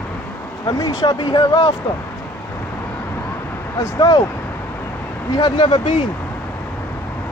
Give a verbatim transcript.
and me shall be hereafter, as though we had never been.